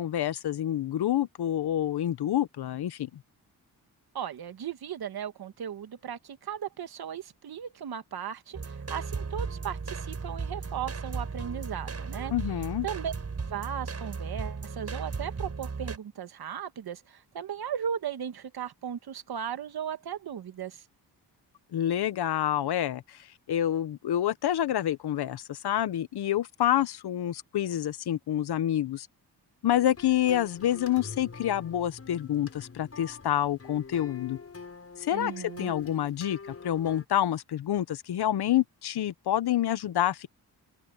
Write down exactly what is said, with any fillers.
conversas em grupo ou em dupla, enfim? Olha, divida, né, o conteúdo para que cada pessoa explique uma parte, assim todos participam e reforçam o aprendizado, né? Uhum. Também levar as conversas ou até propor perguntas rápidas também ajuda a identificar pontos claros ou até dúvidas. Legal, é. Eu eu até já gravei conversa, sabe, e eu faço uns quizzes, assim, com os amigos, mas é que às vezes eu não sei criar boas perguntas para testar o conteúdo. Será que você tem Hum, alguma dica para eu montar umas perguntas que realmente podem me ajudar a ficar?